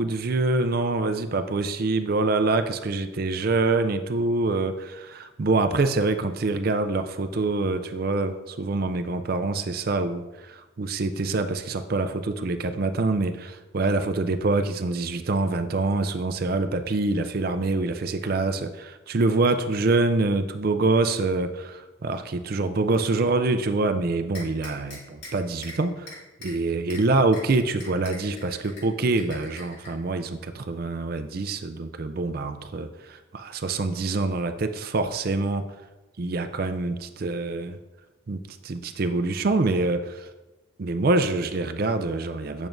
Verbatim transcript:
de vieux, non, vas-y, pas possible, oh là là, qu'est-ce que j'étais jeune et tout. euh. Bon, après, c'est vrai, quand ils regardent leurs photos, euh, tu vois, souvent, moi, mes grands-parents, c'est ça, ou ou c'était ça, parce qu'ils sortent pas la photo tous les quatre matins, mais ouais, la photo d'époque, ils ont dix-huit ans, vingt ans, et souvent, c'est vrai, le papy, il a fait l'armée ou il a fait ses classes. Tu le vois tout jeune, euh, tout beau gosse, euh, alors qu'il est toujours beau gosse aujourd'hui, tu vois, mais bon, il a bon, pas dix-huit ans. Et, et là, ok, tu vois la diff parce que, ok, bah, genre, enfin, moi, ils ont quatre-vingts, ouais, dix, donc euh, bon, bah, entre bah, soixante-dix ans dans la tête, forcément, il y a quand même une petite, euh, une petite, une petite évolution, mais, euh, mais moi, je, je les regarde, genre, il y a vingt